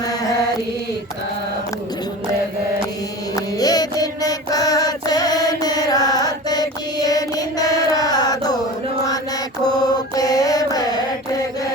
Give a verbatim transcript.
हरि का भूल गई। दिन का चैन रात किए निंद्रा दोनों ने खो के